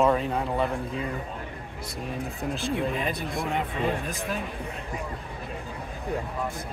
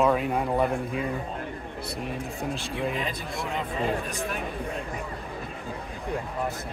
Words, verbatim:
R A nine eleven here, seeing the finished grade. Can you imagine going off road this thing? That'd be awesome.